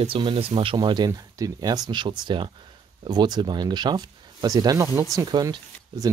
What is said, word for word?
zumindest mal schon mal den, den ersten Schutz der Wurzelballen geschafft. Was ihr dann noch nutzen könnt, sind